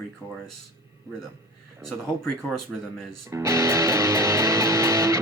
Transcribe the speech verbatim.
pre-chorus rhythm. So the whole pre-chorus rhythm is